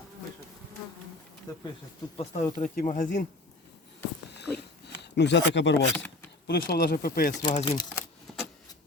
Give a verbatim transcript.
Пише. Це пише. Тут поставив третій магазин. Ой. Ну, взяток оборвався. Прийшов навіть ППС магазин.